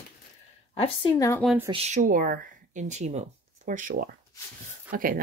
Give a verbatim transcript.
I've seen that one for sure in Temu. For sure. Okay, now